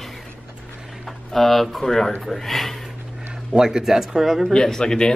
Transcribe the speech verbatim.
Uh, choreographer. Like a dance choreographer? Yes, like a dance.